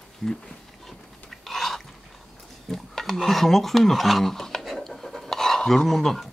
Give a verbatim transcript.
그小学生になってもやるもんだね。